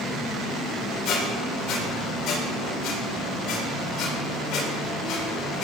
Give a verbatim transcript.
(no speech)